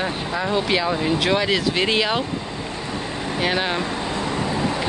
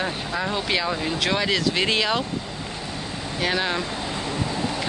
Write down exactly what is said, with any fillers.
I hope y'all enjoyed this video, and um